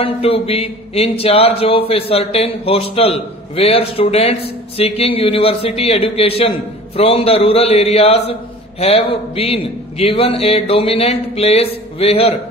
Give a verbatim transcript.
to be in charge of a certain hostel where students seeking university education from the rural areas have been given a dominant place where